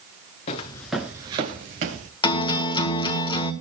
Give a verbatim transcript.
(no speech)